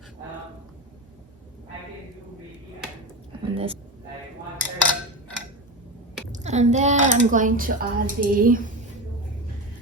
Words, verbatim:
And this, and then I'm going to add the